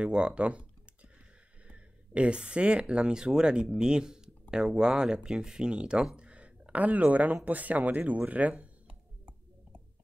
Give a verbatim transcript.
vuoto, e se la misura di b è uguale a più infinito, allora non possiamo dedurre